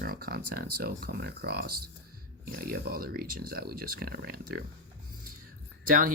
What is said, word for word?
general content. So coming across, you know, you have all the regions that we just kind of ran through. Down here,